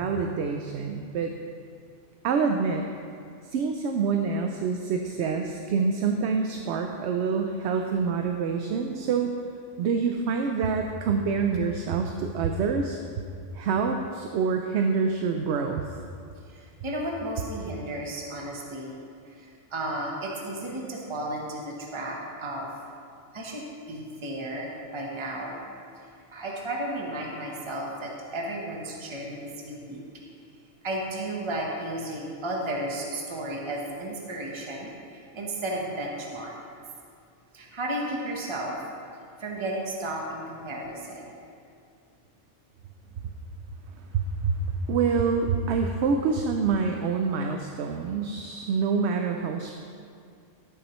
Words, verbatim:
validation. But I'll admit, seeing someone else's success can sometimes spark a little healthy motivation. So, do you find that comparing yourself to others helps or hinders your growth? You know what mostly hinders, honestly? Um, it's easy to fall into the trap of, I should be there by now. I try to remind myself that everyone's journey is unique. I do like using others' story as inspiration instead of benchmarks. How do you keep yourself from getting stuck in comparison? Well, I focus on my own milestones, no matter how